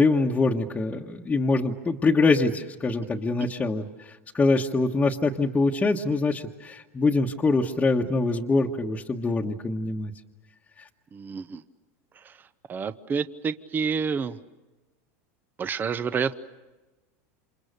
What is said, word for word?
Приемом дворника, им можно п пригрозить, скажем так, для начала. Сказать, что вот у нас так не получается, ну, значит, будем скоро устраивать новый сбор, как бы, чтоб дворника нанимать. Мгм. Опять-таки большая же вероятность.